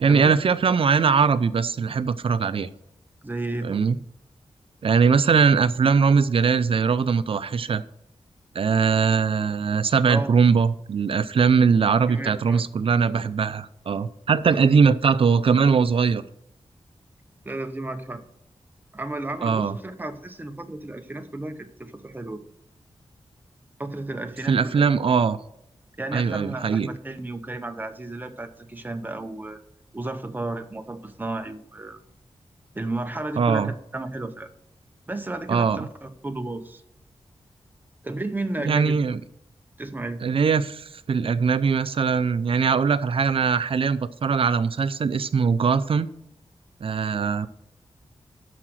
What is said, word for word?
يعني انا في افلام معينه عربي بس اللي احب اتفرج عليها. زي ايه طب؟ فاهمني؟ يعني مثلا افلام رامز جلال زي رغده متوحشه، آه سبع اه، البرومبا، الافلام العربي جامد بتاعت رامز برضه. كلها انا بحبها، اه حتى القديمه بتاعته هو كمان وهو صغير. لا لا، في دي معاك حق. عمل عمل بص اه بصراحة، هتحس إن فترة الألفينات كلها كانت فترة حلوة. فترة في الألفينات الافلام كلها. اه. يعني ايوه أفلام ايوه حقيقي. أحمد حلمي وكريم عبد العزيز اللي هي بتاعت زكي شان بقى و- وظرف طارق ومطب صناعي. المرحلة دي كلها كانت اه أفلام حلوة فعلا. بس بعد كده اه بصراحة كله باظ. طب ليك مين أجنبي يعني بتحب؟ تسمع إيه؟ اللي هي في الاجنبي مثلا، يعني هقول لك على حاجه، انا حاليا بتفرج على مسلسل اسمه جاثم. آه